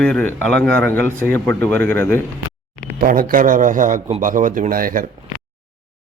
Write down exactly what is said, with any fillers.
வேறு அலங்காரங்கள் செய்யப்பட்டு வருகிறது. பணக்காரராக ஆக்கும் பகவத் விநாயகர்.